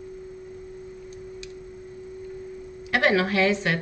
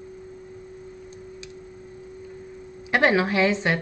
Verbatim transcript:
ebben a helyzet